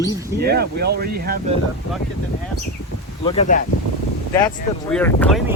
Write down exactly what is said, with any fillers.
Yeah, we already have a bucket and half. Look at that. That's the we are cleaning.